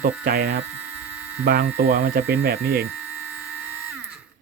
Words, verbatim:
ตกใจนะครับบางตัวมันจะเป็นแบบนี้เอง